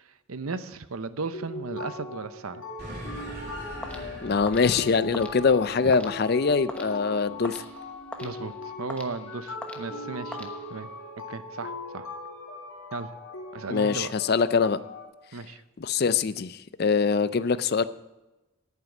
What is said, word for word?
النسر ولا الدولفين ولا الاسد ولا الثعلب؟ ما ماشي، يعني لو كده وحاجة بحرية يبقى الدولفين. مظبوط، هو الدولفين، بس ماشي يعني تمام. اوكي صح صح. يلا اسالني انت ماشي، بقى. هسألك أنا بقى. ماشي. بص يا سيدي، آه، أجيب لك سؤال